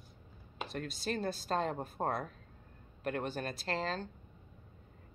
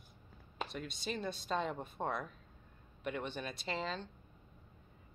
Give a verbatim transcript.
So you've seen this style before, but it was in a tan